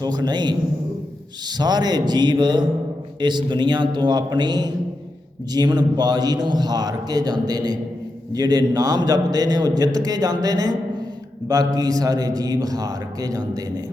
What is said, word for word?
ਸੁਖ ਨਹੀਂ। ਸਾਰੇ ਜੀਵ ਇਸ ਦੁਨੀਆ ਤੋਂ ਆਪਣੀ ਜੀਵਨ ਬਾਜੀ ਨੂੰ ਹਾਰ ਕੇ ਜਾਂਦੇ ਨੇ। ਜਿਹੜੇ ਨਾਮ ਜਪਦੇ ਨੇ ਉਹ ਜਿੱਤ ਕੇ ਜਾਂਦੇ ਨੇ, ਬਾਕੀ ਸਾਰੇ ਜੀਵ ਹਾਰ ਕੇ ਜਾਂਦੇ ਨੇ।